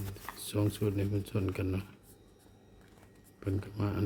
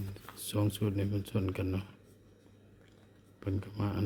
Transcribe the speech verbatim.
สองสูตรนี้มันชนกันเนาะเป็นก็มา